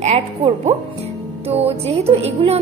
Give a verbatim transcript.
Add করব। তো যেহেতু এগুলো